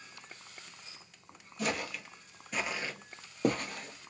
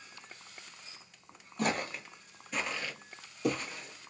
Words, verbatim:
(no speech)